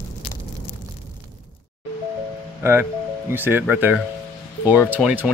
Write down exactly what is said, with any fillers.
All right, you can see it right there. four of twenty twenty.